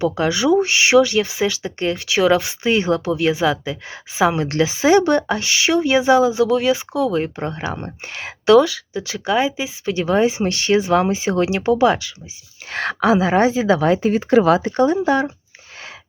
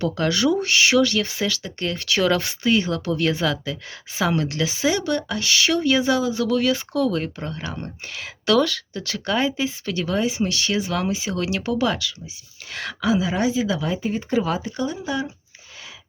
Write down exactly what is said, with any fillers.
покажу, що ж я все ж таки вчора встигла пов'язати саме для себе, а що в'язала з обов'язкової програми. Тож, дочекайтесь, сподіваюсь, ми ще з вами сьогодні побачимось. А наразі давайте відкривати календар.